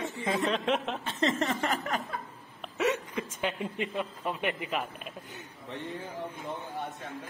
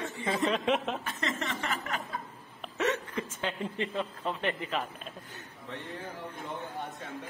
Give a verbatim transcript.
कुछ है नहीं, कपड़े दिखाता है भाई। ये ब्लॉग आज के अंदर